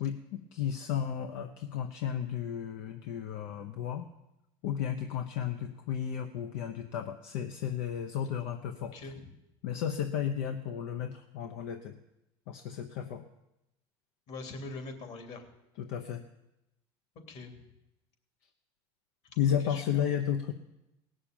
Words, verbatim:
Oui, qui sont, euh, qui contiennent du, du euh, bois, ou bien qui contiennent du cuir, ou bien du tabac. C'est, c'est les odeurs un peu Ok. fortes. Mais ça, c'est pas idéal pour le mettre pendant l'été, parce que c'est très fort. Ouais, c'est mieux de le mettre pendant l'hiver. Tout à fait. Ok. Mis à Ok, part cela, super. il y a d'autres.